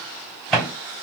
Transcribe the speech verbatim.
(no speech)